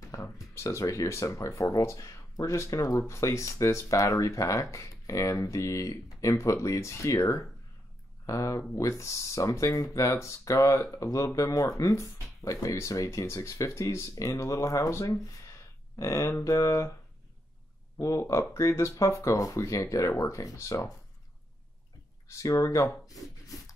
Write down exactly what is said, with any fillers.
Um, it says right here seven point four volts. We're just going to replace this battery pack and the input leads here uh, with something that's got a little bit more oomph, like maybe some eighteen six fifties in a little housing, and uh, we'll upgrade this Puffco if we can't get it working. So see where we go.